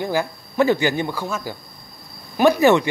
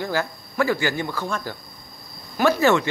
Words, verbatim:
Mất nhiều tiền nhưng mà không hát được. Mất nhiều tiền.